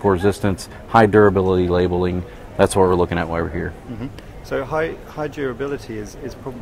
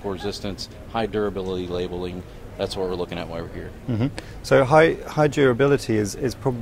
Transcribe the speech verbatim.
resistance, high durability labeling. That's what we're looking at over here. Mm-hmm. So high high durability is, is probably